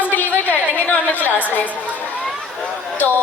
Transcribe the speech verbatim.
Deliver कर देंगे normal class में। तो